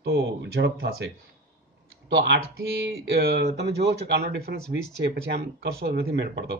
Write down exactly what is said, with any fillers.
તો ઝડપ થશે. તો આઠથી તમે જુઓ છો કે આનો ડિફરન્સ વીસ છે, પછી આમ કરશો નથી મેળ પડતો.